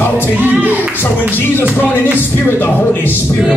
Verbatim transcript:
to you. So when Jesus brought in his spirit, the Holy Spirit